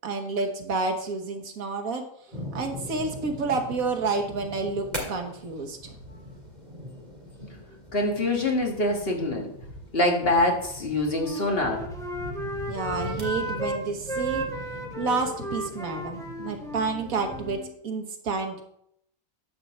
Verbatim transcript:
and lets bats using Snorer, and salespeople appear right when I look confused. Confusion is their signal, like bats using sonar. Yeah, I hate when they say last piece, madam. My panic activates instant.